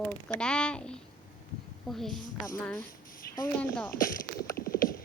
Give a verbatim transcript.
ก็ได้โอเคกลับมาเข้าเรียนต่อ